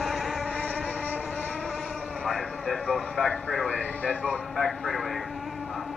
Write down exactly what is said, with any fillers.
Dead boat back straightaway. Dead boat back straightaway.